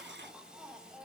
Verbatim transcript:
(no speech)